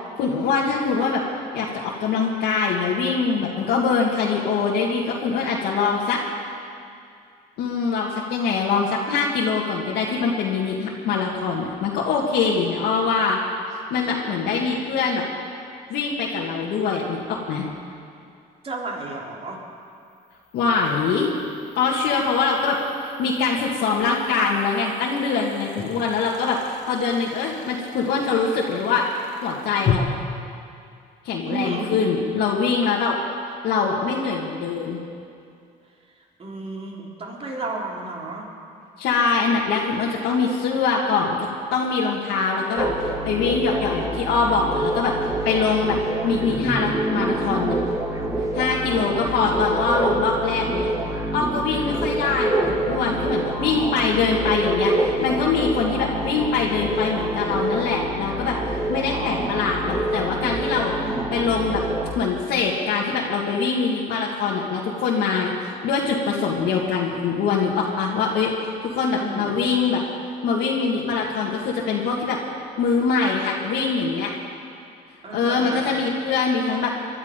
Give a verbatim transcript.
คุณอ้วนถ้าคุณอ้วนแบบอยากจะออกกำลังกายหรือวิ่งแบบมันก็เบิร์นคาร์ดิโอได้ดีก็คุณอ้วนอาจจะลองสักอืมลองสักยังไงลองสักห้ากิโลก่อนก็ได้ที่มันเป็นมินิมาราธอนมันก็โอเคดีนะอ้อว่ามันแบบเหมือนได้มีเพื่อนแบบวิ่งไปกับเราด้วยนึกออกไหมจะไหวหรอไหวอ้อเชื่อเพราะว่าเราก็มีการฝึกซ้อมร่างกายแล้วไงตั้งเดือนในคุณอ้วนแล้วเราก็แบบพอเดือนนึงเอ้ยมันคุณอ้วนจะรู้สึกเลยว่าหัวใจเราแข็งแรงขึ้นเราวิ่งแล้วเราเราไม่เหนื่อยเหมือนเดิมอืมต้องไปลองเนาะใช่อันดับแรกคุณอ้วนจะต้องมีเสื้อก่อนต้องมีรองเท้าแล้วก็แบบไปวิ่งหยอกๆที่อ้อบอกแล้วก็แบบไปลงแบบมีมีห้าแล้วมาราธอนห้ากิโลก็พอตอนอ้อลงรอบแรกเลยอ้อก็วิ่งไม่ค่อยได้อ้วนก็เหมือนวิ่งไปเดินไปอย่างเงี้ยมันก็มีคนที่แบบวิ่งไปเดินไปเหมือนกับเรานั่นแหละเราก็แบบไม่ได้แต่งประหลาดแต่ว่าการที่เราไปลงแบบเหมือนเศษการที่แบบเราไปวิ่งมินิมาราธอนแล้วทุกคนมาด้วยจุดประสงค์เดียวกันคุณอ้วนนึกออกปะว่าเอ้ยทุกคนแบบมาวิ่งแบบมาวิ่งมินิมาราธอนก็คือจะเป็นพวกที่แบบมือใหม่หัดวิ่งอย่างเงี้ยเออมันก็จะมีเพื่อนมีทั้งแบบ